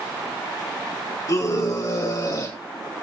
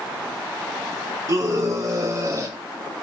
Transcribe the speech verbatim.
Ugh.